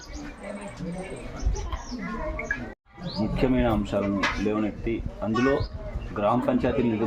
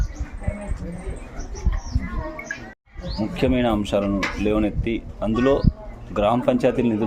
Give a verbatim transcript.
ముఖ్యమైన అంశాలను లేవనెత్తి అందులో గ్రామ పంచాయతీ